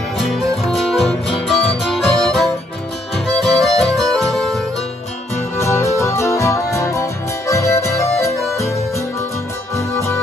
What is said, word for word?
(no speech)